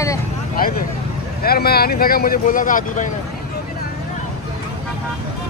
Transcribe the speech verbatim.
यार मैं आ नहीं सका, मुझे बोला था आदिल भाई ने।